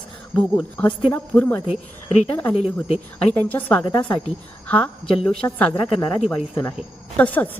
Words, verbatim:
भोगून हस्तिनापूरमध्ये return आलेले होते आणि त्यांच्या स्वागतासाठी हा जल्लोषात साजरा करणारा दिवाळी सण आहे. तसंच